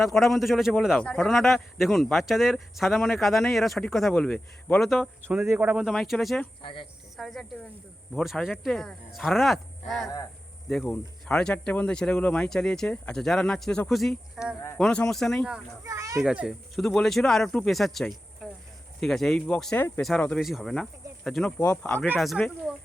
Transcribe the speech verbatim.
কটা পর্যন্ত চলেছে বলে দাও ঘটনাটা। দেখুন বাচ্চাদের সাদা মনে কাদা নেই, এরা সঠিক কথা বলবে। বলো তো সন্ধ্যে দিয়ে কটা পর্যন্ত মাইক চলেছে? ভোর সাড়ে চারটে সারা রাত। দেখুন সাড়ে চারটে পর্যন্ত ছেলেগুলো মাইক চালিয়েছে। আচ্ছা যারা নাচছিল সব খুশি? কোনো সমস্যা নেই? ঠিক আছে, শুধু বলেছিল আর একটু প্রেশার চাই। ঠিক আছে, এই বক্সে প্রেশার অত বেশি হবে না, তার জন্য পপ আপডেট আসবে।